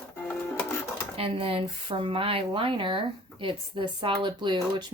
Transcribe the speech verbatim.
And then for my liner, it's the solid blue, which